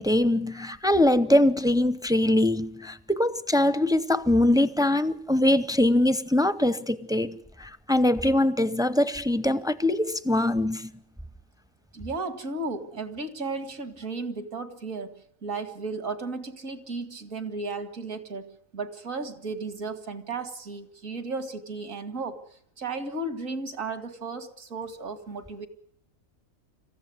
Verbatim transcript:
them and let them dream freely. Because childhood is the only time where dreaming is not restricted, and everyone deserves that freedom at least once. Yeah, true. Every child should dream without fear. Life will automatically teach them reality later, but first they deserve fantasy, curiosity, and hope. Childhood dreams are the first source of motivation.